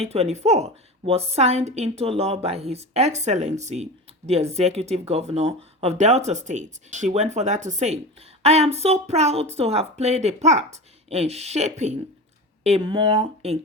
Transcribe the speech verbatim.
twenty-four was signed into law by His Excellency, the Executive Governor of Delta State. She went further to say, "I am so proud to have played a part in shaping a more inclusive